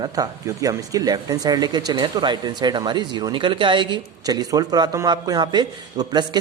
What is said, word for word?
था, क्योंकि हम इसकी लेफ्ट हैंड साइड लेके चले हैं तो राइट हैंड साइड हमारी जीरो निकल के आएगी। चलिए सोल्व कराता हूँ आपको। यहाँ पे तो प्लस के